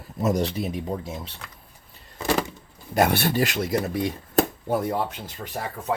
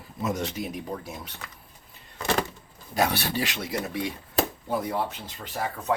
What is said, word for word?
one of those D and D board games. That was initially going to be one of the options for sacrifice.